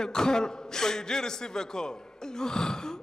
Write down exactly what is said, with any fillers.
a call. So you did receive a call? No.